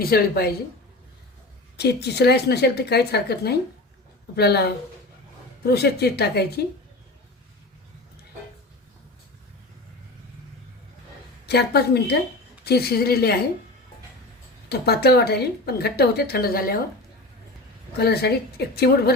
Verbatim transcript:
चिसळली पाहिजे. चीज चिसळायच नसेल तर काहीच हरकत नाही, आपल्याला प्रोसेस चीज टाकायची. चार पाच मिनटं चीज शिजलेली आहे. तर पातळ वाटायची पण घट्ट होते थंड झाल्यावर. कलरसाठी एक चिमूटभर